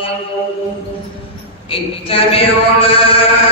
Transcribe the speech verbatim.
اتبعوا ما